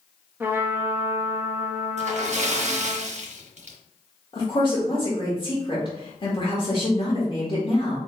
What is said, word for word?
Of course, it was a great secret, and perhaps I should not have named it now.